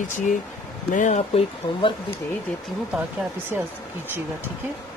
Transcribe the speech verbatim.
कीजिए। मैं आपको एक होमवर्क भी दे देती हूँ ताकि आप इसे कीजिएगा, ठीक है।